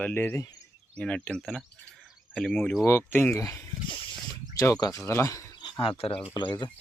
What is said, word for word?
ಅಲ್ಲೇದಿ ಈ ನಟ್ಟಿಂತನ ಅಲ್ಲಿ ಮೂಲಿ ಹೋಗ್ತಾ ಹಿಂಗೆ ಚೌಕ ಆಗ್ತದಲ್ಲ ಆ ಥರ ಆಗೋಲ್ಲ ಇದು